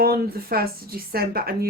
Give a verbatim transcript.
on the first of December and